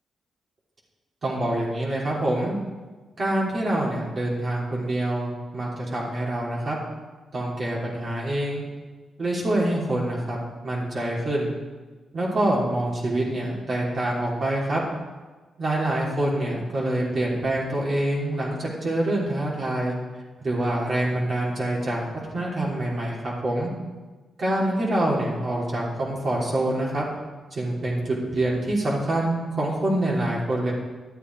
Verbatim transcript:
ต้องบอกอย่างนี้เลยครับผมการที่เราเนี่ยเดินทางคนเดียวมักจะทำให้เรานะครับต้องแก้ปัญหาเองเลยช่วยให้คนนะครับมั่นใจขึ้นแล้วก็มองชีวิตเนี่ยแตกต่างออกไปครับหลายๆคนเนี่ยก็เลยเปลี่ยนแปลงตัวเองหลังจากเจอเรื่องท้าทายหรือว่าแรงบันดาลใจจากวัฒนธรรมใหม่ๆครับผมการที่เราเนี่ยออกจากคอมฟอร์ โซนนะครับจึงเป็นจุดเปลี่ยนที่สำคัญของคนในหลายคนเลย